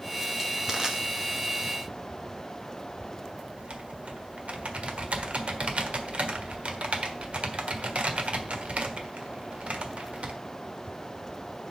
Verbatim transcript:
(no speech)